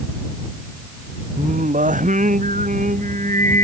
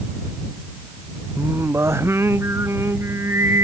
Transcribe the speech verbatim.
(no speech)